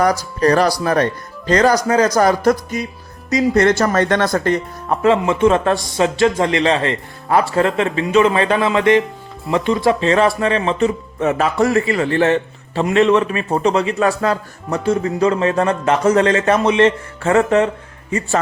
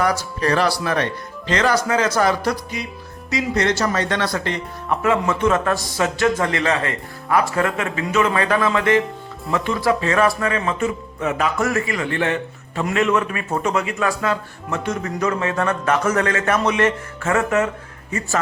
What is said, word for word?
आज फेरा असणार आहे. फेरा असणार याचा अर्थच की तीन फेऱ्याच्या मैदानासाठी आपला मथुर आता सज्जत झालेला आहे. आज खरं तर बिंजोड मैदानामध्ये मथुरचा फेरा असणार आहे. मथुर दाखल देखील झालेला आहे. थंबनेलवर तुम्ही फोटो बघितला असणार. मथुर बिंजोड मैदानात दाखल झालेला आहे. त्यामुळे खरं तर ही